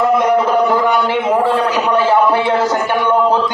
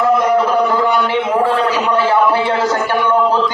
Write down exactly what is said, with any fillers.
మూడు నిమిషముల యాభై ఏడు సెకండ్లో పూర్తి